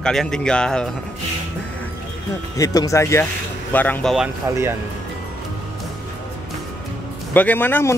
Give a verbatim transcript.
Kalian tinggal hitung saja barang bawaan kalian. Bagaimana menurut